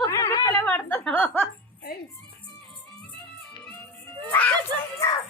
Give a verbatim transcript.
పడుతుంది